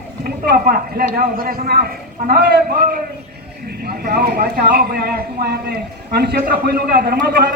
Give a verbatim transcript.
હું તો આપા એટલે જાઓ બધા તમે આવો અને હવે પાછા આવો પાછા આવો ભાઈ આયા શું આયા કઈ અનક્ષેત્ર ખોઈલું કે ધર્મ તો